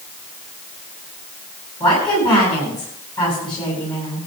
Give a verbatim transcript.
What companions? Asked the Shaggy Man.